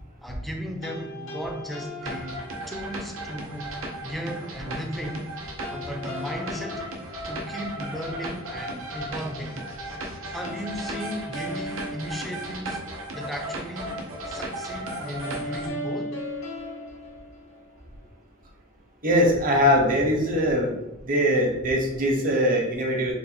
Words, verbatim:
uh, giving them not just the tools to earn a living, uh, but the mindset to keep learning and evolving. Have you seen any initiatives that actually succeed in doing both? Yes, I have. There is uh, there there's this uh, innovative